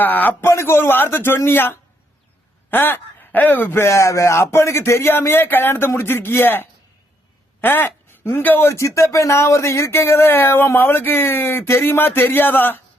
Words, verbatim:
அப்பனுக்கு ஒரு வார்த்தை சொன்னியா? அப்பனுக்கு தெரியாமையே கல்யாணத்தை முடிச்சிருக்கிய. இங்க ஒரு சித்தப்ப நான் ஒருத்தன் இருக்கேங்கிறத அவளுக்கு தெரியுமா தெரியாதா?